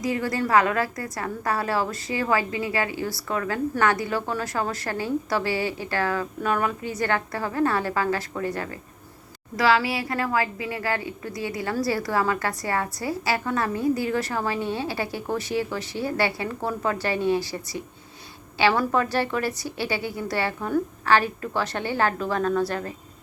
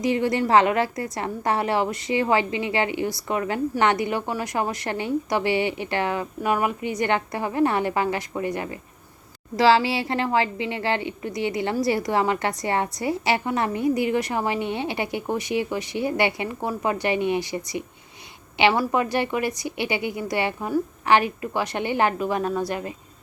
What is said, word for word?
দীর্ঘদিন ভালো রাখতে চান তাহলে অবশ্যই হোয়াইট ভিনেগার ইউজ করবেন, না দিলেও কোনো সমস্যা নেই, তবে এটা নর্মাল ফ্রিজে রাখতে হবে, নাহলে ফাঙ্গাস পড়ে যাবে। তো আমি এখানে হোয়াইট ভিনেগার একটু দিয়ে দিলাম যেহেতু আমার কাছে আছে। এখন আমি দীর্ঘ সময় নিয়ে এটাকে কষিয়ে কষিয়ে দেখেন কোন পর্যায়ে নিয়ে এসেছি, এমন পর্যায়ে করেছি এটাকে কিন্তু এখন আর একটু কষালেই লাড্ডু বানানো যাবে।